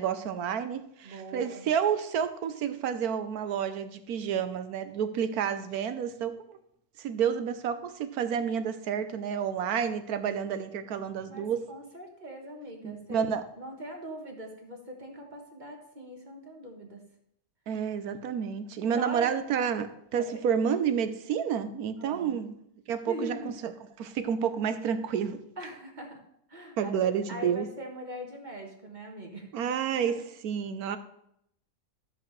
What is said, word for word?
negócio online. Boa. Falei, se eu, se eu consigo fazer uma loja de pijamas, né, duplicar as vendas, então, se Deus abençoar, eu consigo fazer a minha dar certo, né, online, trabalhando ali, intercalando as Mas, duas. Com certeza, amiga. Você não, não tenha dúvidas que você tem capacidade, sim, isso eu não tenho dúvidas. É, exatamente. E meu Mas... namorado tá, tá se formando em medicina, então daqui a pouco já fica um pouco mais tranquilo. Com a glória de Aí Deus. Aí vai ser mulher de médico, né, amiga? Ai, sim. Nossa.